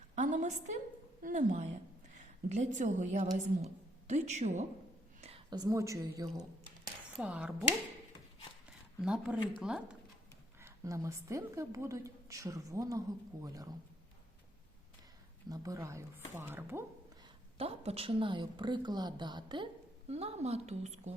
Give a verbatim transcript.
а намистин немає. Для цього я візьму тичок, змочую його в фарбу. Наприклад, намистинки будуть червоного кольору. Набираю фарбу та починаю прикладати на мотузку.